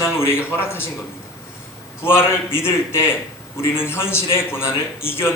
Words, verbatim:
우리에게 허락하신 겁니다. 부활을 믿을 때 우리는 현실의 고난을 이겨